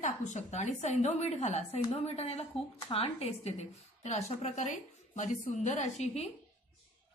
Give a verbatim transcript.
टाकू शकता आणि सैंधव मीठ घाला, सैंधव मीठाने याला खूप छान टेस्ट येते। तर अशा प्रकारे माझी सुंदर अशी ही